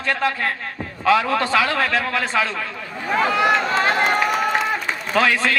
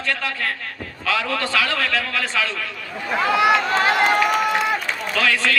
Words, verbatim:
तक है और वो तो साड़ू है, बैरों वाले साड़ू। तो इसलिए